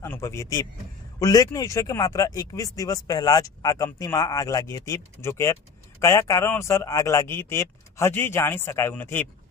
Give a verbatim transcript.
અનુભવી હતી। ઉલ્લેખનીય છે કે માત્ર એકવીસ દિવસ પહેલા જ આ કંપનીમાં આગ લાગી હતી। જો કે કયા કારણોસર આગ લાગી તે હજી જાણી શકાયું નથી।